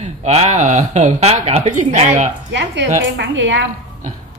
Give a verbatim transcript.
À, phá cỡ chiếc này rồi. Dám kêu tiền bằng gì không?